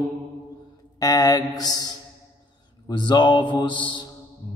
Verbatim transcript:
eggs, os ovos,